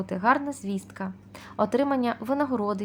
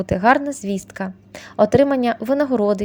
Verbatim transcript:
Гарна звістка. Отримання винагороди